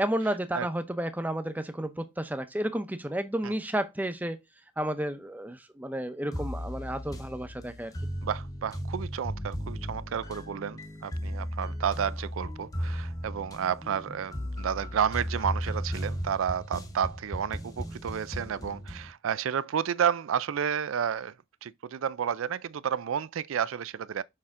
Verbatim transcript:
এমন না যে তারা আ হয়তোবা এখন আমাদের কাছে কোনো প্রত্যাশা রাখছে। এরকম কিছু না। একদম হুম। নিঃস্বার্থে এসে আমাদের আ স মানে এরকম আ মানে আদর ভালোবাসা দেখায় আরকি। বাহ! বাহ! খুবই চমৎকার, খুবই চমৎকার করে বললেন আপনি আপনার দাদার যে গল্প এবং আ আপনার অ্যা দাদার গ্রামের যে মানুষেরা ছিলেন তারা তা তার থেকে অনেক উপকৃত হয়েছেন এবং আ সেটার প্রতিদান আসলে আ ঠিক প্রতিদান বলা যায় না। কিন্তু তারা মন থেকে আসলে সেটাতে